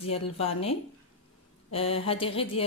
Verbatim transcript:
ديال الفاني. هذه غير ديال